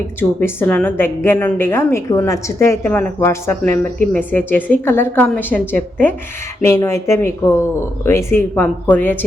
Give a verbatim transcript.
మీకు చూపిస్తున్నాను దగ్గర నుండిగా. మీకు నచ్చితే అయితే మనకు వాట్సాప్ నెంబర్కి మెసేజ్ చేసి కలర్ కాంబినేషన్ చెప్తే నేను అయితే మీకు వేసి పంప్ కొరియర్